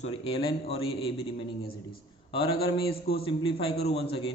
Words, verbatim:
Sorry L N और ये A be remaining as it is. और अगर मैं इसको सिंप्लीफाई करूँ वंस अगेन